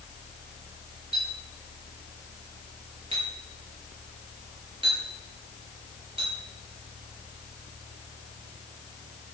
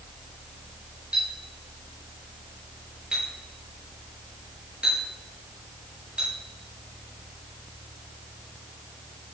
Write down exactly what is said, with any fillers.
(no speech)